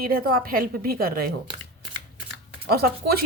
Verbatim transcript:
है तो आप हेल्प भी कर रहे हो और सब कुछ